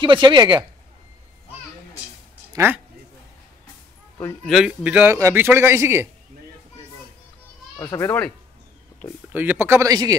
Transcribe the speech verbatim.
की बच्चिया भी है क्या? हैं? तो जो बीच वाली का इसी की है और सफ़ेद वाली, तो तो ये पक्का पता इसी की है।